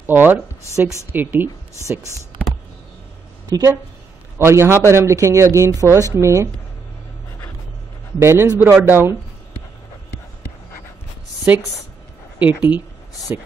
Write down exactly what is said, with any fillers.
और six eighty six, ठीक है। और यहां पर हम लिखेंगे अगेन फर्स्ट में balance brought down six eighty six.